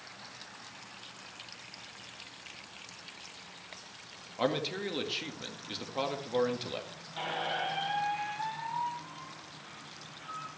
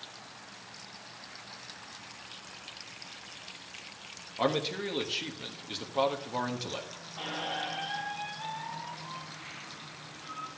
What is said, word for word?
Our material achievement is the product of our intellect.